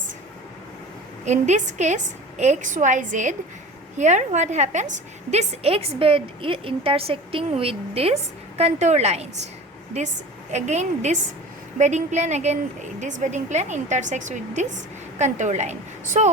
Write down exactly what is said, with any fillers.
In this case, x, y, z, here what happens? This x bed is intersecting with this contour lines. This again, this bedding plane again, this bedding plane intersects with this contour line. So